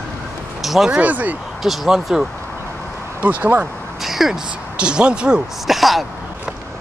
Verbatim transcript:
Just run Where through. Where is he? Just run through. Boost, come on. Dude. Just run through. Stop.